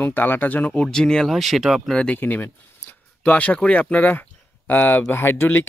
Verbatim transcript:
এবং তালাটা যেন অরিজিনাল হয় সেটাও আপনারা দেখে নেবেন। তো আশা করি আপনারা হাইড্রোলিক